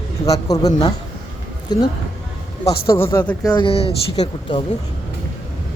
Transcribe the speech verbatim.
রাগ করবেন না, কিন্তু বাস্তবতা থেকে আগে স্বীকার করতে হবে